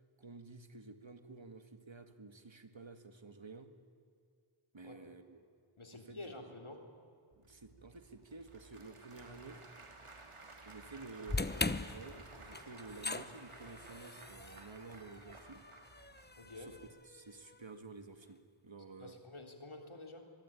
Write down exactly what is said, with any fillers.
qu'on me dise que j'ai plein de cours en amphithéâtre ou si je suis pas là, ça change rien. Mais, ouais. euh, Mais c'est le piège un peu, non? En fait, c'est piège parce que ma première année, on a fait le, la moitié du premier semestre en un an dans les amphis. Okay. Sauf que c'est super dur les amphis. Genre, c'est, euh, c'est, combien, c'est combien de temps déjà?